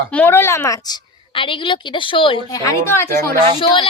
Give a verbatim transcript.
মোরলা মাছ। আর এগুলো কি? এটা শোল। হাড়ি তো আছে শোল। শোল